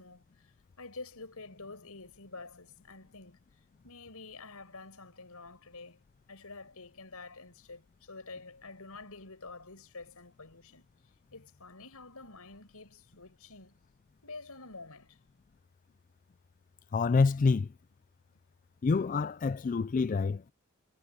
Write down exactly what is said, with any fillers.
I just look at those A C buses and think, maybe I have done something wrong today. I should have taken that instead so that I, I do not deal with all this stress and pollution. It's funny how the mind keeps switching based on the moment. Honestly, you are absolutely right.